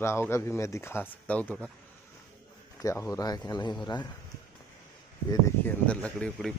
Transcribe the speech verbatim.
रहा होगा भी मैं दिखा सकता हूँ थोड़ा क्या हो रहा है क्या नहीं हो रहा है। ये देखिए अंदर लकड़ी उकड़ी